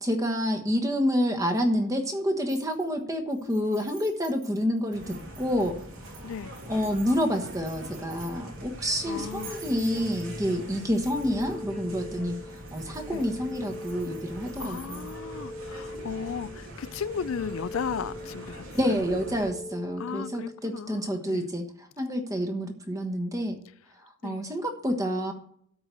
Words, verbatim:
제가 이름을 알았는데 친구들이 사공을 빼고 그 한 글자를 부르는 거를 듣고 네. 어 물어봤어요. 제가 "혹시 아. 성이 이게 이게 성이야?" 그러고 물어봤더니 어 사공이 성이라고 얘기를 하더라고요. 아. 어 그 친구는 여자 친구셨어요? 네. 여자였어요. 아 그래서 그때부턴 그랬구나. 저도 네. 이제 한 글자 이름으로 불렀는데 어 네. 생각보다